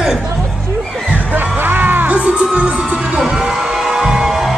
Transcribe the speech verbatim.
Listen to me, listen to me, go.